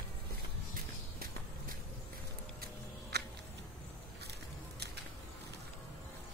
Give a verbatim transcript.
(no speech)